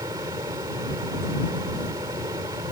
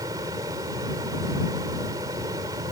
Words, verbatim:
(no speech)